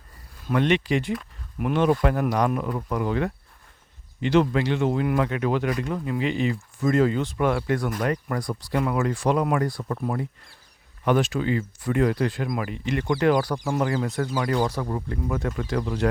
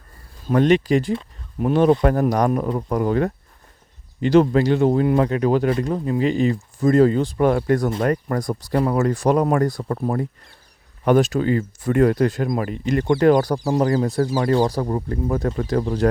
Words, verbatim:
ಮಲ್ಲಿ K G ಮುನ್ನೂರು ರೂಪಾಯಿಂದ ನಾನ್ನೂರು ರೂಪಾಯಿವರೆಗೆ ಹೋಗಿದೆ. ಇದು ಬೆಂಗಳೂರು ಹೂವಿನ ಮಾರ್ಕೆಟ್ ಇವತ್ತು ರೇಟ್ಗಳು. ನಿಮಗೆ ಈ ವಿಡಿಯೋ ಯೂಸ್ಫುಲ್ ಆದರೆ ಪ್ಲೀಸ್ ಒಂದು ಲೈಕ್ ಮಾಡಿ, ಸಬ್ಸ್ಕ್ರೈಬ್ ಮಾಡಿ, ಫಾಲೋ ಮಾಡಿ, ಸಪೋರ್ಟ್ ಮಾಡಿ. ಆದಷ್ಟು ಈ ವಿಡಿಯೋ ಆಯಿತು ಶೇರ್ ಮಾಡಿ. ಇಲ್ಲಿ ಕೊಟ್ಟಿರೋ ವಾಟ್ಸಪ್ ನಂಬರ್ಗೆ ಮೆಸೇಜ್ ಮಾಡಿ. ವಾಟ್ಸಪ್ ಗ್ರೂಪ್ ಲಿಂಕ್ ಬರುತ್ತೆ, ಪ್ರತಿಯೊಬ್ಬರು ಜಾಯ್ನ್